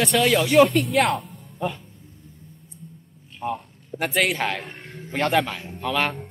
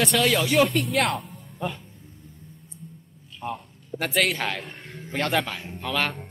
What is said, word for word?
车友又硬要啊，好，那这一台不要再买了，好吗？